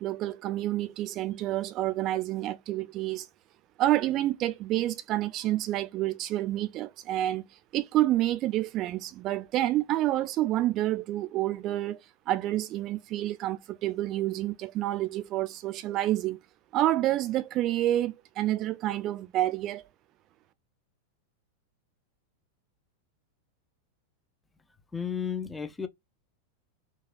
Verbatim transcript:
local community centers organizing activities, or even tech based connections like virtual meetups. And it could make a difference. But then I also wonder, do older adults even feel comfortable using technology for socializing? Or does that create another kind of barrier? Hmm, if you